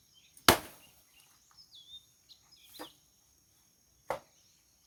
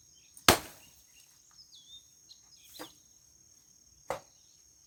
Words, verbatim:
(no speech)